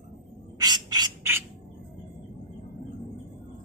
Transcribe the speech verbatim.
(no speech)